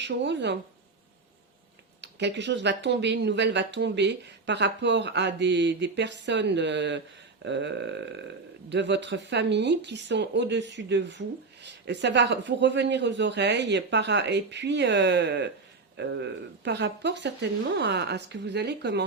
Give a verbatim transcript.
chose, quelque chose va tomber, une nouvelle va tomber par rapport à des, des personnes euh, euh, de votre famille qui sont au-dessus de vous. Ça va vous revenir aux oreilles par, et puis euh, euh, par rapport certainement à, à ce que vous allez commencer.